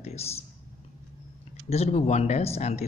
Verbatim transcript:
this. This would be one dash and this